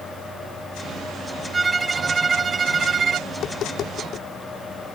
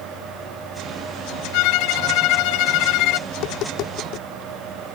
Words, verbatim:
(no speech)